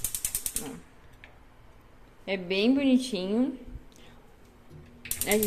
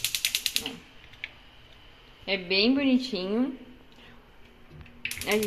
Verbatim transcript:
É bem bonitinho.